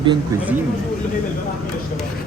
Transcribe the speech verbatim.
Cuisine.